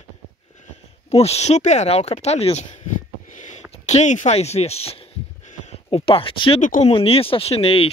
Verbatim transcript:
por superar o capitalismo. Quem faz isso? O Partido Comunista Chinês.